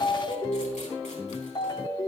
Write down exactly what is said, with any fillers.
(no speech)